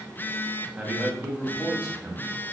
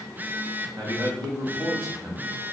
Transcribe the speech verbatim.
Have you heard the good reports of him?